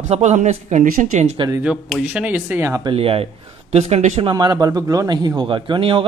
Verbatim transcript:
अब सपोज हमने इसकी कंडीशन चेंज कर दी, जो पोजीशन है इससे यहाँ पे ले आए, तो इस कंडीशन में हमारा बल्ब ग्लो नहीं होगा। क्यों नहीं होगा?